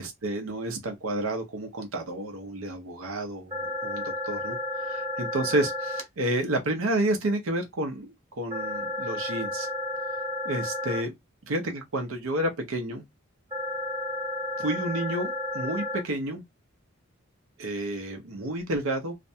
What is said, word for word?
Este, no es tan cuadrado como un contador, o un le abogado, o o un doctor, ¿no? Entonces, eh, la primera de ellas tiene que ver con con los jeans. Este, fíjate que cuando yo era pequeño fui un niño muy pequeño, eh, muy delgado